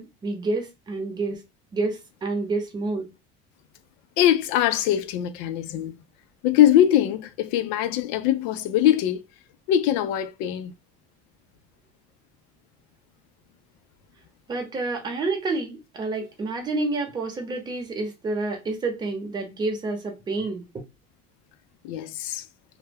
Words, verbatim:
We guess and guess, guess and guess more. It's our safety mechanism because we think if we imagine every possibility, we can avoid pain. But uh, ironically, uh, like imagining your possibilities is the is the thing that gives us a pain. Yes.